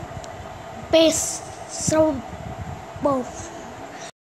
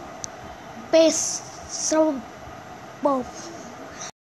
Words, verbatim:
Peace. So, both.